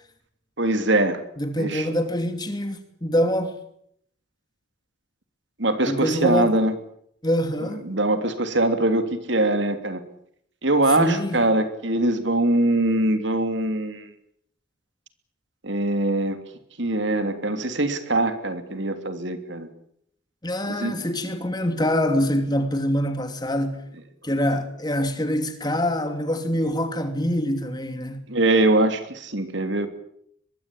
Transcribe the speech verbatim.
Pois é. Dependendo, Deixa- dá pra gente dar uma, Uma depois jogar pescoceada, na. né? Aham, Dar uma pescoceada para ver o que que é, né, cara? Eu acho, sim. cara, que eles vão, vão, é, o que que era, cara? Não sei se é Ska, cara, que ele ia fazer, cara. Mas Ah, você ele- tinha comentado você, na semana passada que era, eu acho que era ska, um negócio meio rockabilly também, né? é, eu acho que sim, quer ver?